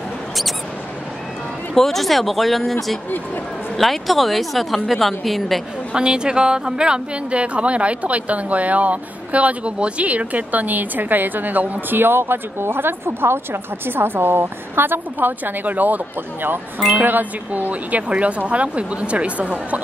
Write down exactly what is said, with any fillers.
보여주세요, 뭐 걸렸는지. 라이터가 왜 있어요? 담배도 안 피는데. 아니, 제가 담배를 안 피는데 가방에 라이터가 있다는 거예요. 그래가지고 뭐지? 이렇게 했더니 제가 예전에 너무 귀여워가지고 화장품 파우치랑 같이 사서 화장품 파우치 안에 이걸 넣어뒀거든요. 음. 그래가지고 이게 걸려서 화장품이 묻은 채로 있어서